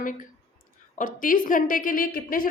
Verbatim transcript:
और तीस घंटे के लिए कितने